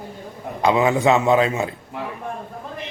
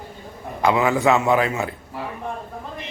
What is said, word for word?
അപ്പോൾ നല്ല സാമ്പാറായി മാറി.